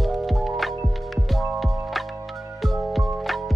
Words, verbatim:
(no speech)